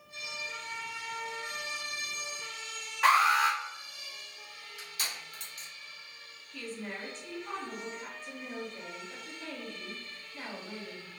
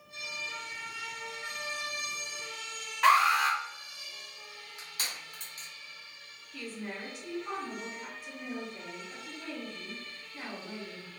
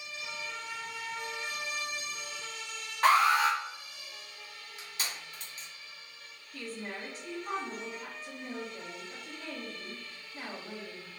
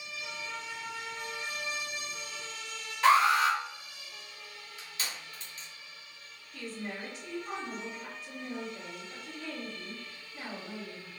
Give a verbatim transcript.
He is married to Honourable Captain Milgay of the Navy, now awaiting